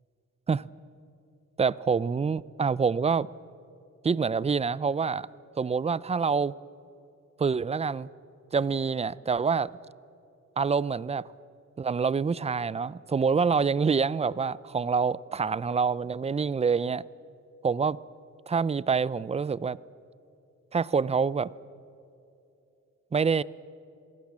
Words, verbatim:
แต่ผม อ่าผมก็คิดเหมือนกับพี่นะ เพราะว่าสมมุติว่าถ้าเราฝืนแล้วกันจะมีเนี่ยแต่ว่าอารมณ์เหมือนแบบเราเราเป็นผู้ชายเนาะสมมุติว่าเรายังเลี้ยงแบบว่าของเราฐานของเรามันยังไม่นิ่งเลยเงี้ยผมว่าถ้ามีไปผมก็รู้สึกว่าถ้าคนเขาแบบไม่ได้